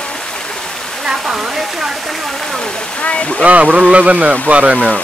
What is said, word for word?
ആ ഇവിടെ ഉള്ളത് തന്നെ പറയാനാ.